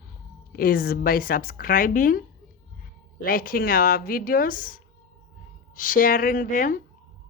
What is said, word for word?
is by subscribing, liking our videos, sharing them,